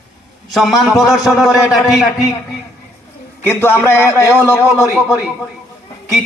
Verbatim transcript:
সম্মান প্রদর্শন করে, এটা ঠিক, কিন্তু আমরা এও লক্ষ্য করি